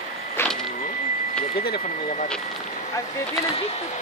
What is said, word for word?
¿Y a qué teléfono me llamaron? Al que tiene el visto.